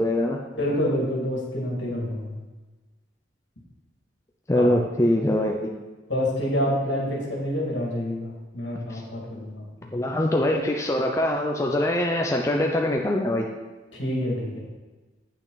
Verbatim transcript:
रहेगा ना। बिल्कुल बिल्कुल, दोस्त के नाते करूंगा। चलो आप ठीक है भाई। बस ठीक है, आप प्लान फिक्स कर लीजिए, फिर आ जाइएगा। मैं साथ साथ करूंगा आपके। प्लान तो भाई फिक्स हो रखा है, हम सोच रहे हैं सैटरडे तक निकल रहे हैं भाई। ठीक है ठीक है।